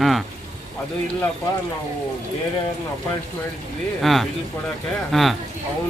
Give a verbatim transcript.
ಅದು ಇಲ್ಲಪ್ಪ ನಾವು ಬೇರೆ ಅಪಾಯಿಂಟ್ ಮಾಡಿದ್ವಿ ಬಿಲ್ ಕೊಡಕ್ಕೆ.